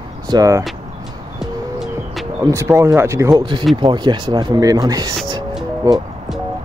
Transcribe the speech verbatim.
So I'm surprised I actually hooked a few pike yesterday, if I'm being honest. But